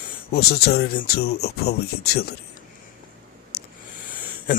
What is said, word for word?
was to turn it into a public utility. And